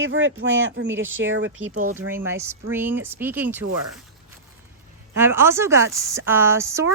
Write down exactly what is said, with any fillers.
Favorite plant for me to share with people during my spring speaking tour. And I've also got uh, sort